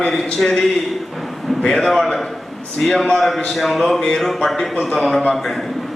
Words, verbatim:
మీరు ఇచ్చేది పేదవాళ్ళకి. సీఎంఆర్ విషయంలో మీరు పట్టింపులతో ఉండబాకండి.